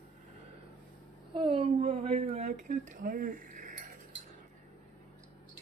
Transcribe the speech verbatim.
Oh my, I get tired.